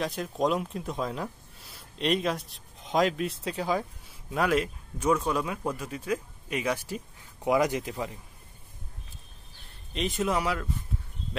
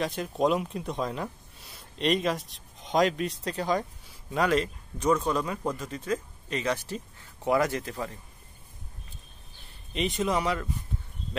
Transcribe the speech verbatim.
গাছের কলম কিন্তু হয় না, এই গাছ হয় বীজ থেকে হয়, নালে জোড় কলমের পদ্ধতিতে এই গাছটি করা যেতে পারে। এই ছিল আমার